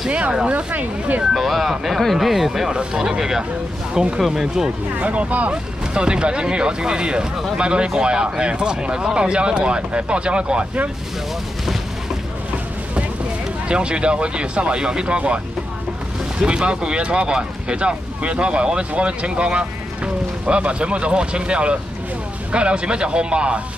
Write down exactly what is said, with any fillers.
没有，我们都看影片。没啊，没有看影片也没有的，做就给个。功课没做足。来我爸，到顶个真迄个真厉害，卖过迄怪啊，哎，爆浆迄怪，哎，爆浆迄怪。这种收条飞机三百一万去拖过来，规包规个拖过来，摕走，规个拖过来，我要我要清空啊，我要把全部都货清掉了。看人想要吃烘吧。